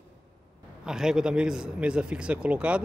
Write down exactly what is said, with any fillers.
A régua da mesa, mesa fixa colocada.